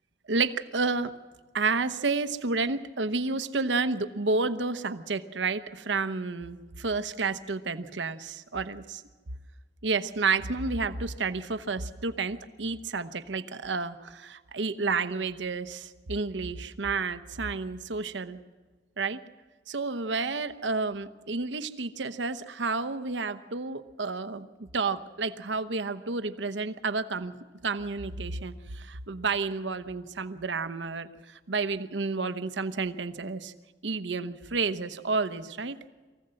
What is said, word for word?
like uh, as a student uh, we used to learn th- both those subject, right, from first class to tenth class, or else yes, maximum we have to study for first to tenth each subject, like uh, e- languages, English, math, science, social, right? So where um, English teaches us how we have to uh, talk, like how we have to represent our com- communication by involving some grammar, by in- involving some sentences, idioms, phrases, all this, right?